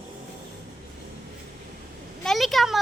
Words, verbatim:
நெல்லிக்காய்